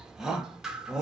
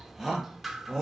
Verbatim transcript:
Hah?